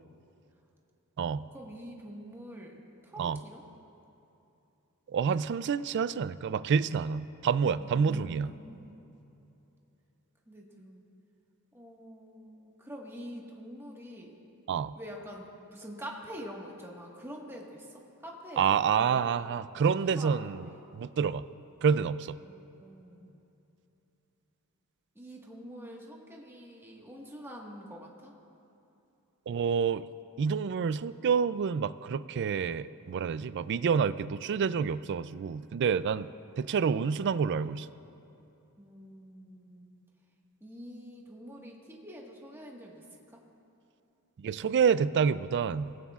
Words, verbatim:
어, 그럼 이 동물 턱이 어. 길어? 어, 한 삼 센티미터 하지 않을까? 막 길진 않아. 단모야. 단모종이야. 근데 눈. 어, 그럼 이 동물이 어. 왜 약간 무슨 카페 이런 거 있잖아. 그런 데도 있어? 아, 카페에 아, 그 아, 아. 그런 데선 동물원에. 못 들어가. 그런 데는 없어. 음, 이 동물 성격이 온순한 거 같아? 어, 이 동물 성격은 막 그렇게 뭐라 해야 되지? 막 미디어나 이렇게 노출된 적이 없어가지고. 근데 난 대체로 온순한 걸로 알고 있어. 음, 이 동물이 티비에도 소개된 적 있을까? 이게 소개됐다기보단